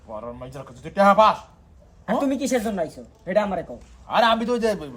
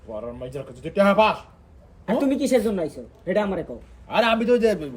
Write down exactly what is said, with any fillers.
পরার মাইজার কাছে তুই টাকা পাস আর তুমি কিসের জন্য আইছো এটা আমারে কও আর আমি তো যাই